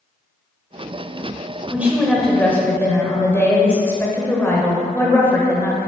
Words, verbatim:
When she went up to dress for dinner on the day of his expected arrival, Roy Rufford had not